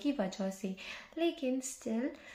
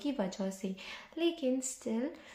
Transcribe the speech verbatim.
की वजह से, लेकिन स्टिल